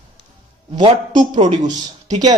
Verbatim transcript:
What to produce, ठीक है।